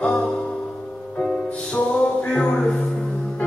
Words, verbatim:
Oh, so beautiful.